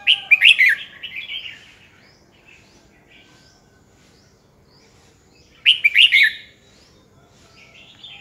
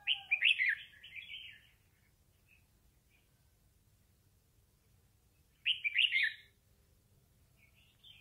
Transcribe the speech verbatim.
(no speech)